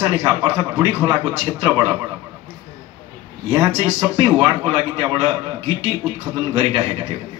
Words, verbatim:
सानिखा अर्थात बुढी खोलाको क्षेत्रबाट यहाँ चाहिँ सबै वार्डको लागि त्यहाँबाट गिटी उत्खनन गरिरहेका थियौं।